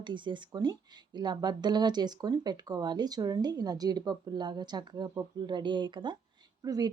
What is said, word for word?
తీసేసుకొని ఇలా బద్దలుగా చేసుకొని పెట్టుకోవాలి. చూడండి ఇలా జీడిపప్పులాగా చక్కగా పప్పులు రెడీ అయ్యాయి కదా. ఇప్పుడు